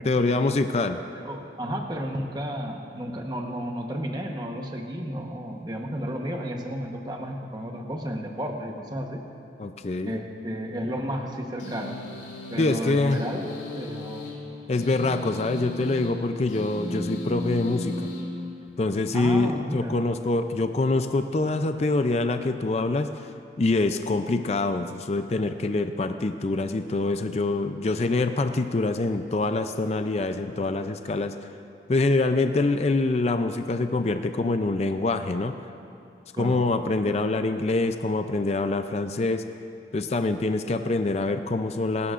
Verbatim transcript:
Teoría musical. Oh, ajá, pero nunca, nunca, no, no, no terminé, no lo seguí, no, digamos que no era lo mío. En ese momento estaba más enfocado en otras cosas, en deportes y cosas así. Ok. Este, es lo más sí cercano. Sí, es Pero en que general, eh, no. es berraco, ¿sabes? Yo te lo digo porque yo, yo soy profe de música. Entonces, Ah, sí, yo mira. conozco, yo conozco toda esa teoría de la que tú hablas y es complicado, eso de tener que leer partituras y todo eso. Yo, yo sé leer partituras en todas las tonalidades, en todas las escalas. Pues generalmente el- el- la música se convierte como en un lenguaje, ¿no? Es como Claro. aprender a hablar inglés, como aprender a hablar francés. Entonces también tienes que aprender a ver cómo son la-